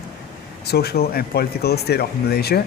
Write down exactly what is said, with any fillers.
social and political state of Malaysia